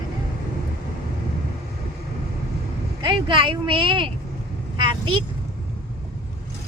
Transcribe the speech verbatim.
कયું ગાયું મેં હાર્દિક